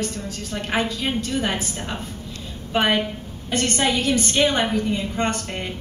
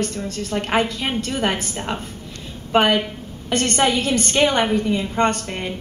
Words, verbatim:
students who's like, I can't do that stuff. But as you said, you can scale everything in CrossFit.